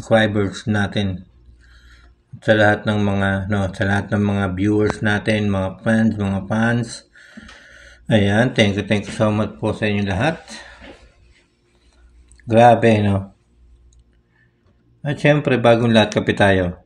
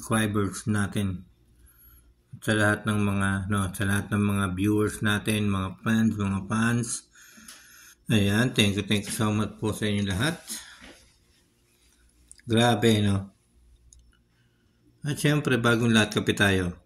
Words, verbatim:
subscribers natin, sa lahat ng mga no, sa lahat ng mga viewers natin, mga friends, mga fans. Ayan, thank you, thank you so much po sa inyo lahat. Grabe, no? At syempre, bagong lahat kape tayo.